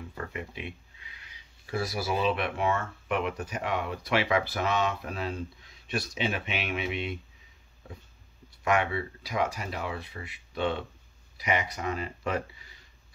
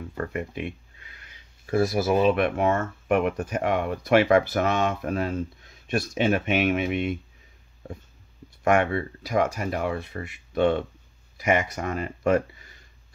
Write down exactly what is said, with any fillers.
for fifty, because this was a little bit more, but with the uh, with twenty-five percent off, and then just end up paying maybe five or about ten dollars for the tax on it. But